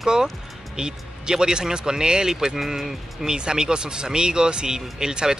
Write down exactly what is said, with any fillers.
y llevo diez años con él y pues mis amigos son sus amigos y él sabe